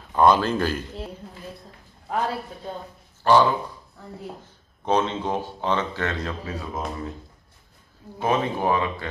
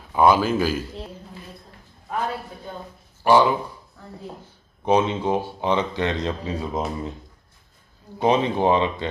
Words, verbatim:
आ नहीं गई आरक कौनी को आरक कह रही है अपनी जुबान में, कौनी को आरक कह